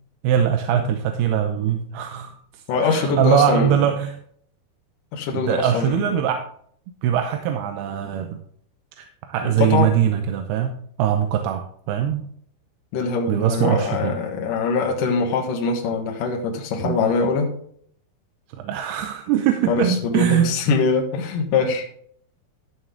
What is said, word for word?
هي اللي اشعلت الفتيله ال- هو الارشدوك ده الله اعلم ده اصلا، لو الارشدوك ده ده الارشدوك ده اصلا بيبقى بيبقى حاكم على ع- زي مقاطعه. مدينه كده، فاهم؟ اه مقاطعه، فاهم؟ ده الهبل بيبقى ده اسمه يعني. ارشدوك. يعني انا اقتل المحافظ مثلا ولا حاجه فتحصل حرب عالميه اولى. معلش بدون اقسم بالله. ماشي.